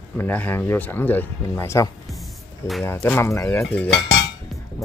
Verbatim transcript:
mình đã hàng vô sẵn vậy, mình mài xong thì cái mâm này thì